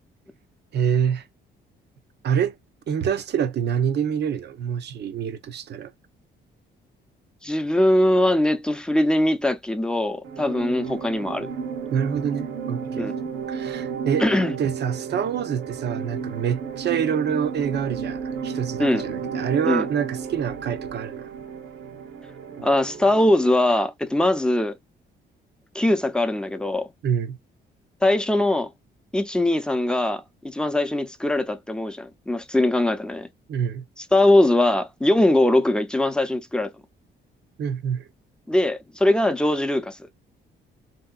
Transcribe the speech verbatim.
ええ、あれ、インターステラーって何で見れるの？もし見るとしたら。自分はネットフリで見たけど、多分他にもある。なるほどね。オッケー。うん、え、でさ、スター・ウォーズってさ、なんかめっちゃいろいろ映画あるじゃん。一つだけじゃなくて、うん、あれはなんか好きな回とかあるの？うん、あ、スター・ウォーズは、えっと、まず、きゅうさくあるんだけど、うん、最初のいち、に、さんが一番最初に作られたって思うじゃん。まあ普通に考えたらね。うん、スター・ウォーズはよん、ご、ろくが一番最初に作られたの。うん、で、それがジョージ・ルーカス。